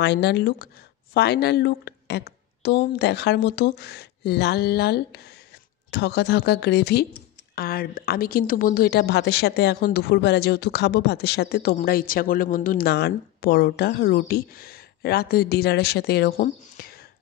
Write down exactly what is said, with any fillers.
Final look final look একদম দেখার মতো লাল লাল থকা থকা গ্রেভি। আর আমি কিন্তু বন্ধু এটা ভাতের সাথে এখন দুপুরবেলা যেহেতু খাবো ভাতের সাথে, তোমরা ইচ্ছা করলে বন্ধু নান, পরোটা, রুটি, রাতের ডিনারের সাথে এরকম